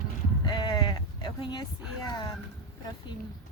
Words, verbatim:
É, eu conheci a Profim